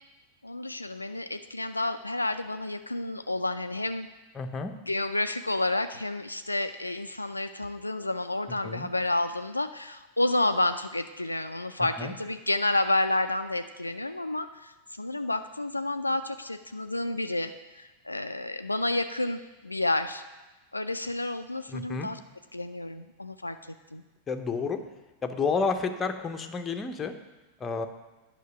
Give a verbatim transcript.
Onu düşünüyordum. Beni etkileyen daha herhâlde bana yakın olan, yani, hem Hı hı. geografik olarak hem, işte, eee, insanları tanıdığım zaman Hı oradan bir hı. haber aldığımda o zaman ben çok etkileniyorum, onu Hı fark ettim. hı. Tabii genel haberlerden de etkileniyorum ama sanırım baktığın zaman daha çok, işte, tanıdığım biri, eee, bana yakın bir yer, öyle şeyler olduğunda Hı sanırım hı. daha çok etkileniyorum. Onu fark ettim. Ya, doğru. Ya, bu doğal afetler konusuna gelince, aaa